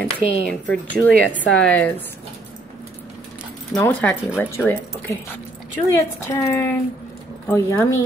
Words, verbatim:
nineteen for Juliet's size. No, Tati, let Juliet. Okay, Juliet's turn. Oh, yummy.